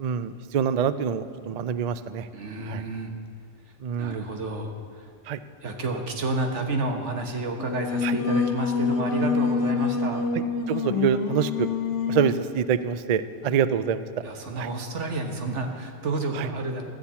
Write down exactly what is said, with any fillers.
うん、必要なんだなっていうのをちょっと学びましたね。うーはい。ん、うなるん。ほど。はい。いや、今日は貴重な旅のお話をお伺いさせはい。ていただきまして、どうもありがとうございました。はい、こちらこそ色々楽しくおしゃべりさせていただきまして、ありがとうございました。いや、そんなはい。オーストラリアにそんな道場はい。があるだ